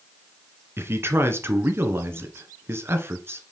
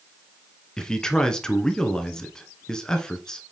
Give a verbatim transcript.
If he tries to realize it, his efforts